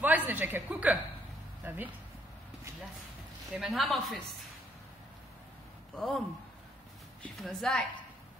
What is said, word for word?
Weiß nicht, ich kann gucken. David? Lass. Nimm mein Hammer fest. Warum? Ich hab nur gesagt,